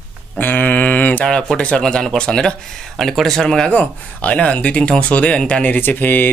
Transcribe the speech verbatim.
त्यहाँबाट कोटेश्वरमा जानुपर्छ भनेर अनि कोटेश्वरमा गएको हैन दुई तीन ठाउँ सोधे अनि त्यहाँनेरि चाहिँ फेरि